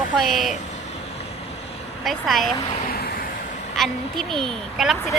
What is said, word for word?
ค่อยไปใส่อันที่นี่กำลังสิ